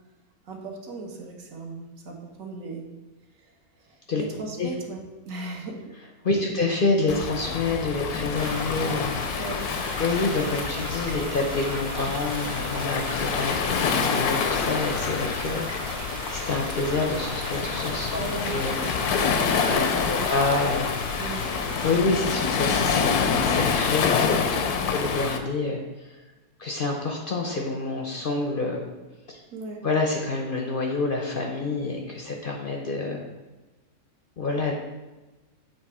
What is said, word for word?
Important, donc c'est vrai que c'est im c'est important de les De les les transmettre, ouais. Oui, tout à fait, de les transmettre, de les préserver, Ouais. heu, oui, bah, comme tu dis, l'étape des grands-parents, voilà, qui tout ça et c'est vrai que c'était un plaisir de se retrouver tous ensemble et heu ah, oui, oui, c'est sûr, ça c'est c'est c'est vrai, faut le garder, heu, que c'est important ces moments ensemble, heu, Ouais. voilà, c'est quand même le noyau, la famille et que ça permet de voilà